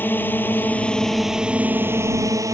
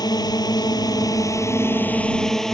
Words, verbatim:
(no speech)